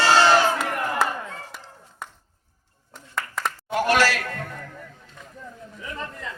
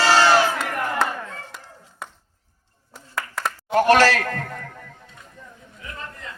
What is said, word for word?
সকলেই